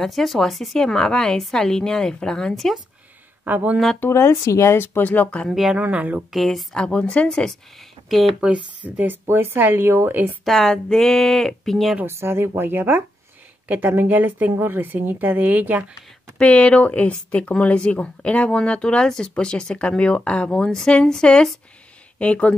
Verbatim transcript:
o así se llamaba esa línea de fragancias, Avon Naturals, y ya después lo cambiaron a lo que es Avon Senses, que pues después salió esta de piña rosada y guayaba, que también ya les tengo reseñita de ella, pero este, como les digo, era Avon Naturals, después ya se cambió a Avon Senses, eh, con